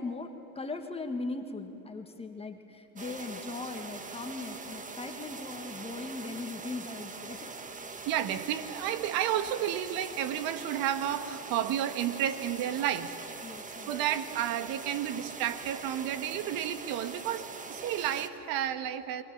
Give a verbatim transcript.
more colorful and meaningful, I would say. Like they enjoy, like calmness and excitement over boring daily routines, I would say. Yeah, definitely. I, I also believe like everyone should have a hobby or interest in their life so that uh, they can be distracted from their daily to daily chaos, because see life uh, life has